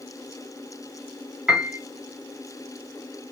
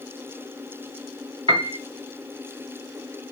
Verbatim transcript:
(no speech)